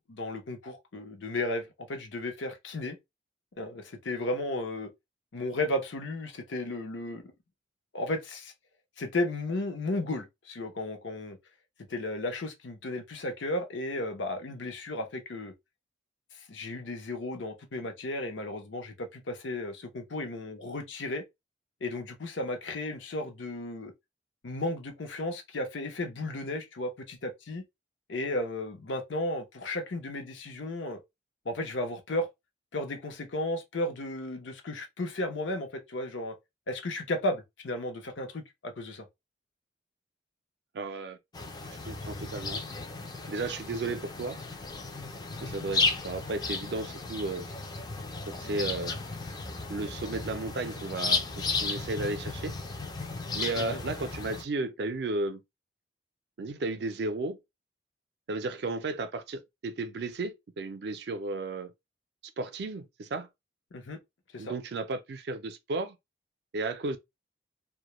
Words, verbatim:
dans le concours que de mes rêves. En fait, je devais faire kiné, heu, c'était vraiment, heu, mon rêve absolu, c'était le le en fait, c c'était mon mon goal. Tu vois? Quand quand c'était la la chose qui me tenait le plus à cœur et heu, bah, une blessure a fait que j'ai eu des zéros dans toutes mes matières et malheureusement, j'ai pas pu passer, heu, ce concours. Ils m'ont retiré et donc du coup, ça m'a créé une sorte de manque de confiance qui a fait effet boule de neige, tu vois? Petit à petit et heu, maintenant, pour chacune de mes décisions, heu, en fait, je vais avoir peur. Peur des conséquences, peur de de ce que je peux faire moi-même, en fait, tu vois? Genre, est-ce que je suis capable finalement de faire un truc à cause de ça? Alors, heu, je comprends totalement. Déjà, je suis désolé pour toi, parce que ça doit être ça va pas être évident, surtout, heu, quand c'est, heu, le sommet de la montagne qu'on va qu'on qu'on essaye d'aller chercher. Mais, heu, là, quand tu m'as dit, heu, que tu as eu, heu, tu m'as dit que tu as eu des zéros, ça veut dire qu'en fait, à partir tu étais blessé? Tu as eu une blessure, heu, sportive, c'est ça? Mmh, c'est ça. Donc tu n'as pas pu faire de sport et à cause